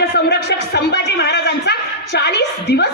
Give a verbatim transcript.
संरक्षक संभाजी महाराजांचा चाळीस दिवस